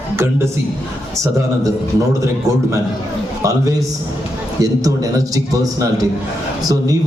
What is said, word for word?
ಗಂಡಸಿ ಸದಾನಂದ್ ನೋಡಿದ್ರೆ gold man, always ಎಂತ ಒಂದು ಎನರ್ಜೆಟಿಕ್ ಪರ್ಸನಾಲಿಟಿ. ಸೊ ನೀವು